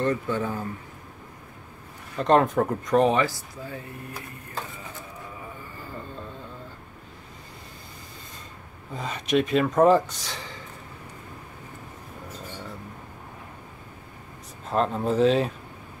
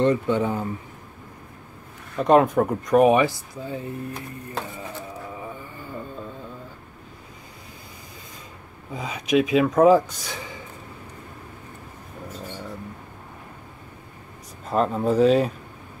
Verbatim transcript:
good, but um, I got them for a good price. They uh, uh, G P M products. Um, there's a part number there.